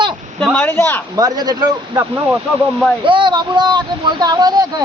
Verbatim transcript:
તે મારી જા મારી જા એટલો ડફનો ઓછો ગમ ભાઈ એ બાબુડા કે બોલતા આવે રે